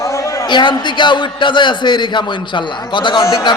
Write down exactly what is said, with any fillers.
এখান থেকে উঠটা যায় আছে এরি খামো ইনশাআল্লাহ। কথা কোন ঠিক না?